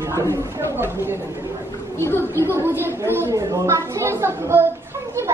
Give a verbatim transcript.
이거 이거 뭐지? 그 마트에서 그거